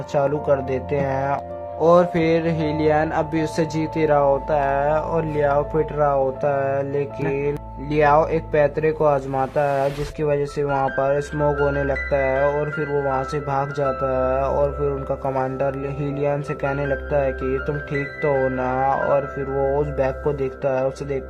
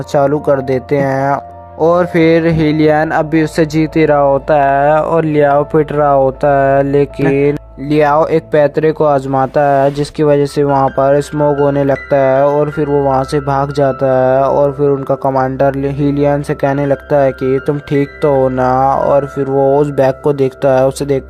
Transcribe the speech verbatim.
चालू कर देते हैं और फिर हिलियन अभी उससे जीत ही रहा होता है और लियाओ पिट रहा होता है, लेकिन लियाओ एक पैतरे को आजमाता है जिसकी वजह से वहाँ पर स्मोक होने लगता है और फिर वो वहाँ से भाग जाता है और फिर उनका कमांडर हिलियन से कहने लगता है कि तुम ठीक तो हो ना, और फिर वो उस बैग को देखता है, उसे देख